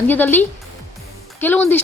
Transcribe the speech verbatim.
ಪಂದ್ಯದಲ್ಲಿ ಕೆಲವೊಂದಿಷ್ಟು